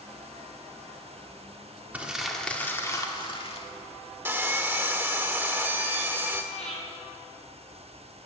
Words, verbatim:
(no speech)